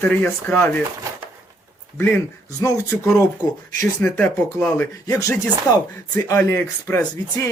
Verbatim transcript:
Три яскраві. Блін, знов цю коробку щось не те поклали. Як же дістав цей Аліекспрес від цієї